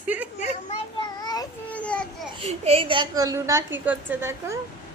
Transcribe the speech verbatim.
এই দেখো লুনা কি করছে দেখো।